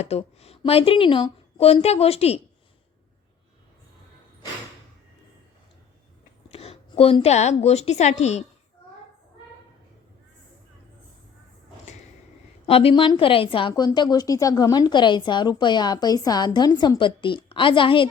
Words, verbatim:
जातो. मैत्रिणींनो, कोणत्या गोष्टी कोणत्या गोष्टीसाठी अभिमान करायचा, कोणत्या गोष्टीचा घमंड करायचा, रुपया, पैसा, धनसंपत्ती आज आहेत